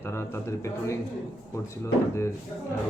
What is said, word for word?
তারা তাদের পেট্রোলিং করছিল, তাদের